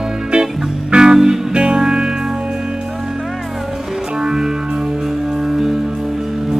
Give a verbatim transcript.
(no speech)